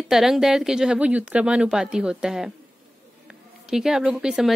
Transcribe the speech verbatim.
तरंग दैर्ध्य के जो है वो व्युत्क्रमानुपाती होता है। ठीक है, आप लोगों की समझ